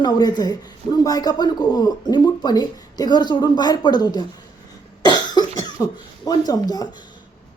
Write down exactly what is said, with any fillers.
नवऱ्याचं आहे म्हणून बायका पण निमूटपणे ते घर सोडून बाहेर पडत होत्या. पण समजा